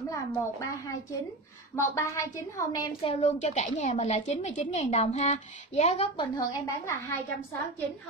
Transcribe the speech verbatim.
là một ba hai chín. một ba hai chín hôm nay em sale luôn cho cả nhà mình là chín mươi chín ngàn đồng ha. Giá gốc bình thường em bán là hai trăm sáu mươi chín.